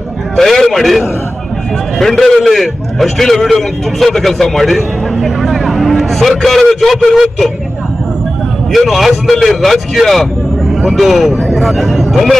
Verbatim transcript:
ತಯಾರು ಮಾಡಿ ಪೆಂಡ್ರೈವ್ ಅಲ್ಲಿ ಅಶ್ಲೀಲ ವಿಡಿಯೋ ತುಂಬಿಸುವಂತ ಕೆಲಸ ಮಾಡಿ ಸರ್ಕಾರದ ಜವಾಬ್ದಾರಿ ಹೊತ್ತು ಏನು ಹಾಸನದಲ್ಲಿ ರಾಜಕೀಯ ಒಂದು